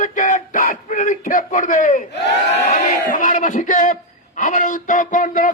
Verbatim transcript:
ডাস্টবিনে নিক্ষেপ করবে। আমি খামারবাসীকে আমার উত্তর